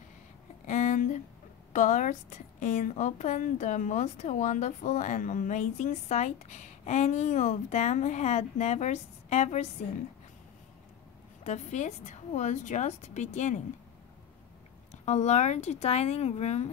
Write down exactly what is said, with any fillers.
and burst in open the most wonderful and amazing sight any of them had never ever seen. The feast was just beginning. A large dining room